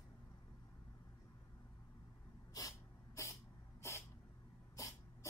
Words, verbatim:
(no speech)